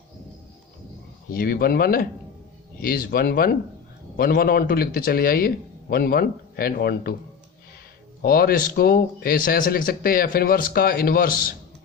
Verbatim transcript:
ये भी one one है, is one one, one one on to लिखते चले जाइए, one one and on to. और इसको ऐसे ऐसे लिख सकते हैं एफ इनवर्स का इनवर्स